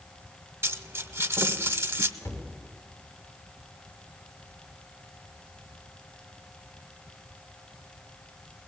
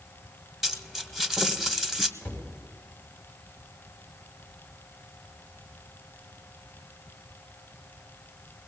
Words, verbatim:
(no speech)